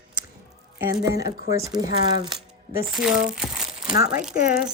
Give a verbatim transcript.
And then, of course, we have the seal, not like this.